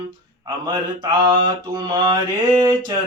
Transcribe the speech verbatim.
अमरता तुम्हारे चरण